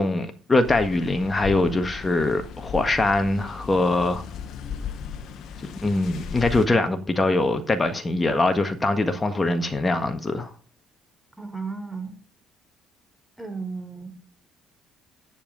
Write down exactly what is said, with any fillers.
热带雨林，还有就是火山和，嗯，应该就这两个比较有代表性意义，然后就是当地的风土人情那样子。啊，嗯